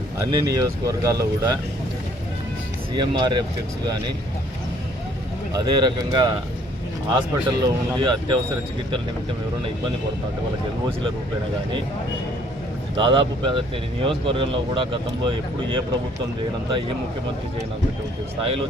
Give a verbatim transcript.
అన్ని నియోజకవర్గాల్లో కూడా సీఎంఆర్ఎఫ్ కిట్స్ కానీ అదే రకంగా హాస్పిటల్లో ఉండి అత్యవసర చికిత్సల నిమిత్తం ఎవరైనా ఇబ్బంది పడుతుంటే వాళ్ళకి ఎల్ఓసీల రూపేణ కానీ దాదాపు నియోజకవర్గంలో కూడా గతంలో ఎప్పుడు ఏ ప్రభుత్వం చేయనంత ఏ ముఖ్యమంత్రి చేయనంత స్థాయిలో